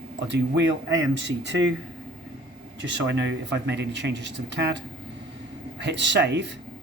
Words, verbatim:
I'll do wheel A M C two, just so I know if I've made any changes to the C A D. I hit save,